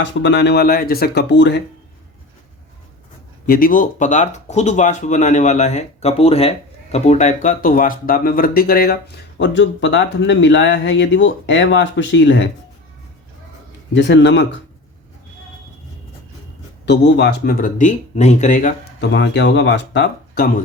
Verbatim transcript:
वाष्प बनाने वाला है, जैसे कपूर है, यदि वो पदार्थ खुद वाष्प बनाने वाला है, कपूर है, कपूर टाइप का, तो वाष्प दाब में वृद्धि करेगा। और जो पदार्थ हमने मिलाया है यदि वो अवाष्पशील है, जैसे नमक, तो वो वाष्प में वृद्धि नहीं करेगा, तो वहाँ क्या होगा, वाष्प दाब कम हो जाएगा।